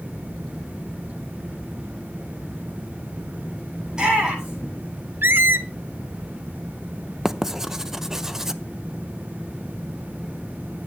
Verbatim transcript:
Ass!